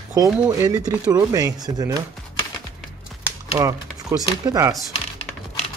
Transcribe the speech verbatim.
como ele triturou bem, você entendeu? Ó, ficou sem pedaço.